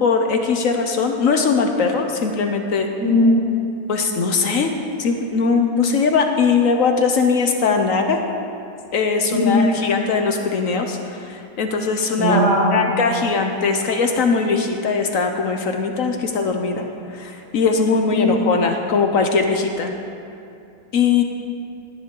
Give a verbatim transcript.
por X y razón, no es un mal perro, simplemente, pues no sé, sí, no, no se lleva. Y luego atrás de mí está Naga, es una gigante de los Pirineos, entonces es una Wow. blanca gigantesca, ya está muy viejita, ya está como enfermita, es que está dormida. Y es muy, muy enojona, como cualquier viejita. Y